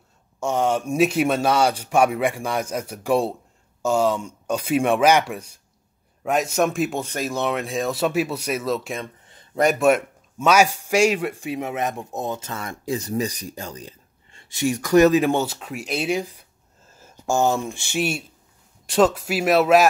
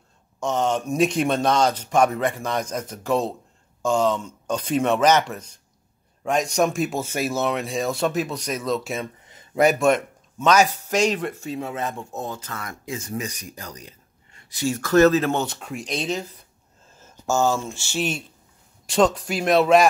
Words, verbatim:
uh, Nicki Minaj is probably recognized as the GOAT um, of female rappers, right? Some people say Lauryn Hill. Some people say Lil' Kim, right? But my favorite female rapper of all time is Missy Elliott. She's clearly the most creative. Um, she took female rap